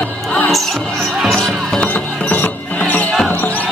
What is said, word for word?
(no speech)